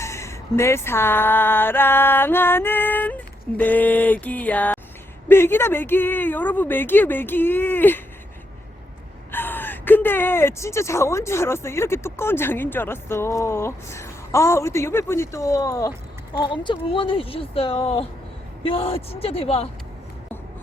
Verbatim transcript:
내 사랑하는 메기야. 메기다 메기. 여러분 메기에 메기. 근데 진짜 장어인 줄 알았어. 이렇게 두꺼운 장인 줄 알았어. 아 우리 또 옆에 분이 또 어, 엄청 응원을 해주셨어요. 야 진짜 대박.